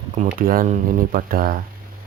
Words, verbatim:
kemudian ini pada